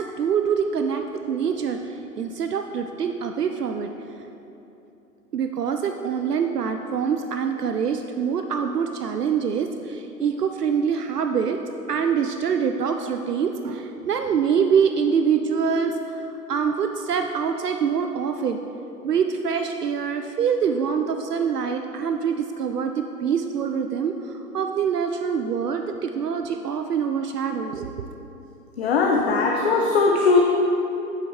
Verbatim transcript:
tool to reconnect with nature instead of drifting away from it. Because if online platforms encouraged more outdoor challenges, eco-friendly habits, and digital detox routines, then maybe individuals um, would step outside more often, breathe fresh air, feel the warmth of sunlight, and rediscover the peaceful rhythm of the natural world that technology often overshadows. Yeah, that was so true.